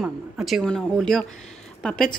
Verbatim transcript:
Mama, I want to hold your puppets.